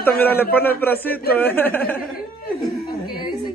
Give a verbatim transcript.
Mira, le pone el bracito. ¿Eh?